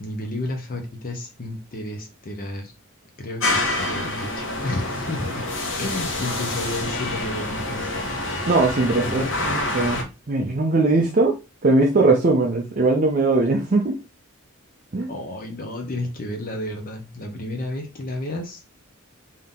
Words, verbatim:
Mi película favorita es Interestelar. Creo que no, es Interestelar. Sí. Yo nunca lo he visto, pero he visto resúmenes. Igual no me odien. Ay, no, tienes que verla de verdad. La primera vez que la veas,